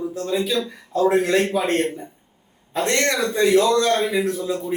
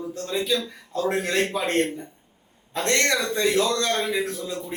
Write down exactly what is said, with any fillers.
பொறுத்த வரைக்கும் அவருடைய நிலைப்பாடு என்ன? அதே நேரத்தில் யோகக்காரர்கள் என்று சொல்லக்கூடிய